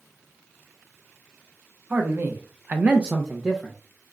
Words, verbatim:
Pardon me, I meant something different.